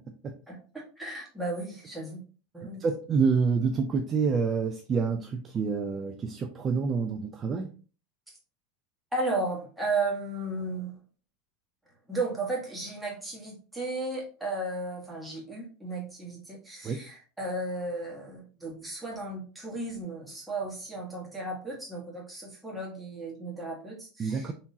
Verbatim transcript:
Bah oui, j'avoue. Oui, oui. Toi, le de ton côté, heu, est-ce qu'il y a un truc qui est, heu, qui est surprenant dans dans ton travail? Alors, hem, donc en fait, j'ai une activité, heu, enfin j'ai eu une activité, Oui, heu, donc soit dans le tourisme, soit aussi en tant que thérapeute, donc en tant que sophrologue et hypnothérapeute. d'accord.